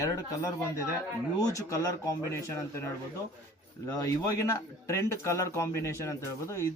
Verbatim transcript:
ಎರಡು ಕಲರ್ ಬಂದಿದೆ, use colour combination ಅಂತ ಹೇಳ್ಬೋದು, ಇವಾಗಿನ ಟ್ರೆಂಡ್ ಕಲರ್ ಕಾಂಬಿನೇಷನ್ ಅಂತ ಹೇಳ್ಬೋದು.